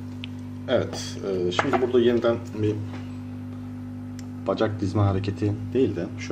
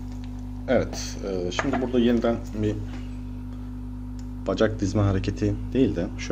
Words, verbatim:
Evet, şimdi burada yeniden bir bacak dizme hareketi değil de